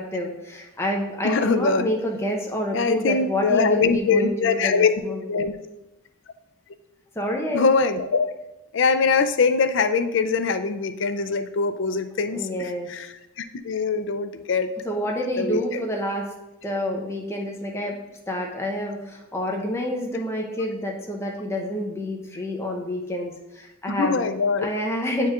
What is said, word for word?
active. I I Oh cannot God. make a guess or a Yeah, I clue that think what uh, he will having be going kids to do and the next having moment. weekends. Sorry, Oh I, my God. Yeah, I mean, I was saying that having kids and having weekends is like two opposite things. yes. You don't get So what did the I do for weekend. the last uh, weekend is like I start I have organized my kid that so that he doesn't be free on weekends. I Oh have my God. I